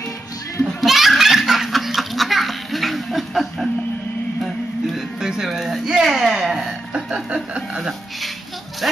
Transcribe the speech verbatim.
동생 뭐야? 예! 하자.